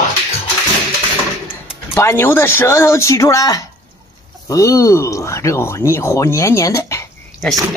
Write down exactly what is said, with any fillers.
把牛的舌头取出来。哦，这个泥火黏黏的，要洗干